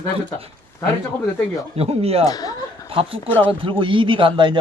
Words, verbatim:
나 좋다. 다리 조금 더 당겨. 영미야, 밥 숟가락은 들고 입이 간다 이제.